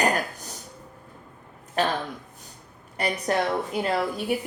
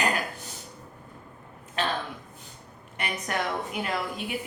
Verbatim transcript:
um, and so, you know, you get